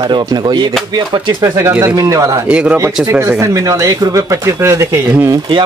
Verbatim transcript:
अरे अपने को एक रुपया पच्चीस पैसे का अंदर मिलने वाला है, एक रुपया पच्चीस पैसे का मिलने वाला है, एक रुपया पच्चीस पैसे देखिए।